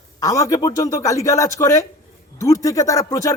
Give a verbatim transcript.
আমাকে পর্যন্ত গালিগালাজ করে, দূর থেকে তারা প্রচার